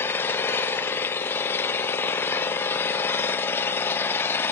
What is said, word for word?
(no speech)